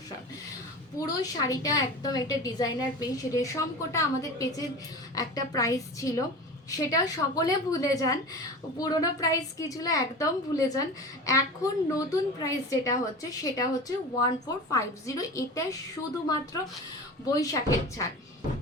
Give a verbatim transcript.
পুরো শাড়িটা একদম একটা ডিজাইনার পিস। রেশম কোটা আমাদের পেজের একটা প্রাইস ছিল, সেটা সকলে ভুলে যান। পুরোনো প্রাইস কি ছিল একদম ভুলে যান। এখন নতুন প্রাইস যেটা হচ্ছে সেটা হচ্ছে ওয়ান ফোর ফাইভ জিরো। এটা শুধুমাত্র বৈশাখের ছাড়।